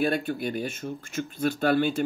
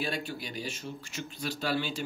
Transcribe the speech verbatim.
Gerek yok eriye. Şu küçük zırt delme itemi